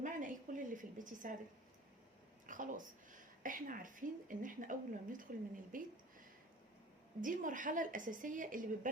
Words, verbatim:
معنى ايه كل اللي في البيت يساعدك؟ خلاص احنا عارفين ان احنا اول ما بندخل من البيت دي المرحله الاساسيه اللي بتبان